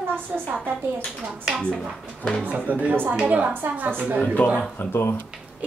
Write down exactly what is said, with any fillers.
那是Saturday晚上是吗？对 ，Saturday 有 Saturday 晚上啊，很多吗？很多吗？